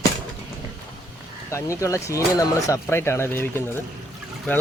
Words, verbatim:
കഞ്ഞിക്കുള്ള ചീനി നമ്മൾ സെപ്പറേറ്റ് ആണ് വേവിക്കുന്നത്.